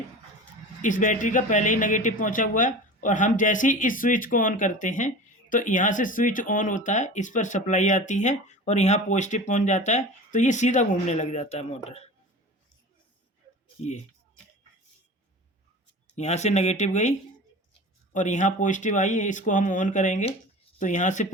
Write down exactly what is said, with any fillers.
इस बैटरी का पहले ही नेगेटिव पहुंचा हुआ है और हम जैसे ही इस स्विच को ऑन करते हैं तो यहाँ से स्विच ऑन होता है, इस पर सप्लाई आती है और यहाँ पॉजिटिव पहुंच जाता है, तो ये सीधा घूमने लग जाता है मोटर। ये यहाँ से नेगेटिव गई और यहाँ पॉजिटिव आई है, इसको हम ऑन करेंगे तो यहाँ से